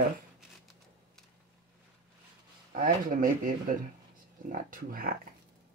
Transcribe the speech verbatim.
I actually may be able to, it's not too high.